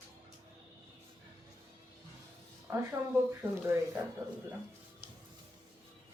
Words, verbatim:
অসম্ভব সুন্দর এই কাঁথরগুলো।